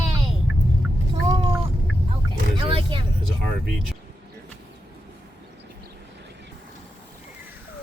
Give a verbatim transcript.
Hey. Oh, okay. Now I can. There's an R V.